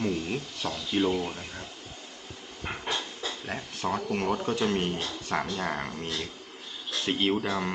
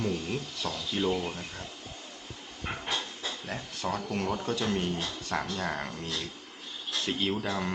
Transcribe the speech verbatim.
หมูสองกิโลนะครับและซอสปรุงรสก็จะมีสามอย่างมีซีอิ๊วดำ